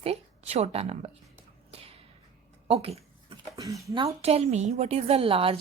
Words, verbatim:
से छोटा number. Okay, now tell me what is the large